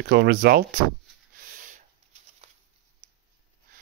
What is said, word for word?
result.